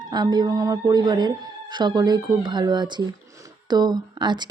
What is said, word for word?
আমি এবং আমার পরিবারের সকলেই খুব ভালো আছি। তো আজকে